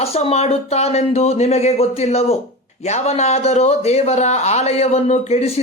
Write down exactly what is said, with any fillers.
ವಾಸ ಮಾಡುತ್ತಾನೆಂದು ನಿಮಗೆ ಗೊತ್ತಿಲ್ಲವೋ? ಯಾವನಾದರೂ ದೇವರ ಆಲಯವನ್ನು ಕೆಡಿಸಿ